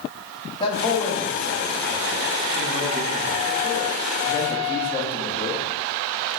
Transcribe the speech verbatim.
Then hold it. Then the keys left in the door.